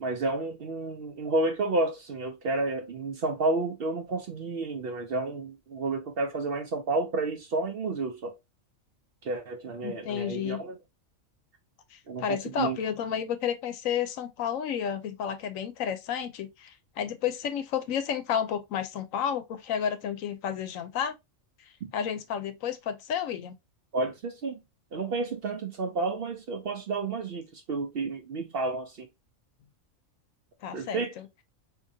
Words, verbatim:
Mas é um, um, um rolê que eu gosto, assim. Eu quero. Em São Paulo eu não consegui ainda, mas é um, um rolê que eu quero fazer lá em São Paulo para ir só em museu só. Que é aqui na minha, na minha região, né? Parece top. Eu também vou querer conhecer São Paulo e eu ouvi falar que é bem interessante. Aí depois, se você me for, podia você me falar um pouco mais de São Paulo, porque agora eu tenho que fazer jantar. A gente fala depois, pode ser, William? Pode ser, sim. Eu não conheço tanto de São Paulo, mas eu posso te dar algumas dicas pelo que me falam, assim. Tá. Perfeito? Certo.